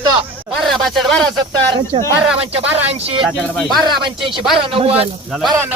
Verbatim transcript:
बारा बासष्ट बारा सत्तर बारा पंच बारा ऐंशी बारा पंच्याऐंशी बारा नव्वद बारा